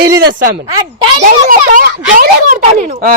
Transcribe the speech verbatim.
daily తెస్తాను daily కొడతా నేను